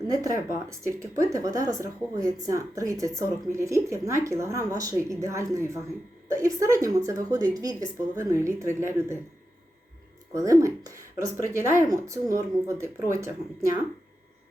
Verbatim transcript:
не треба стільки пити, вода розраховується тридцять-сорок мілілітрів на кілограм вашої ідеальної ваги. І в середньому це виходить два-два з половиною літри для людини. Коли ми розподіляємо цю норму води протягом дня,